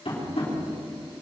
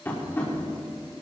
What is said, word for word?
(no speech)